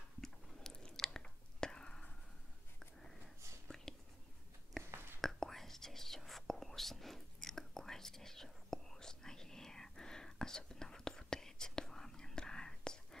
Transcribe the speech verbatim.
Так, блин, какое здесь все вкусное, какое здесь все вкусное. Особенно вот, вот эти два мне нравятся.